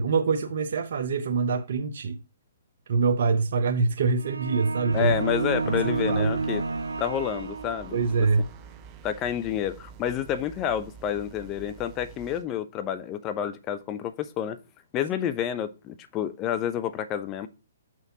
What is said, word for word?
Uma coisa que eu comecei a fazer foi mandar print pro meu pai dos pagamentos que eu recebia, sabe? É, mas é, pra ele ver, né? Que tá rolando, sabe? Pois é. Assim, tá caindo dinheiro. Mas isso é muito real dos pais entenderem. Tanto é que mesmo eu trabalho, eu trabalho de casa como professor, né? Mesmo ele vendo, eu, tipo, às vezes eu vou pra casa mesmo.